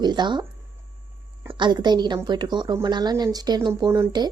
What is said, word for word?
கோயில் தான். அதுக்கு தான் இன்றைக்கி நம்ம போயிட்டுருக்கோம். ரொம்ப நாளாக நினச்சிட்டே இருந்தோம் போகணுன்ட்டு.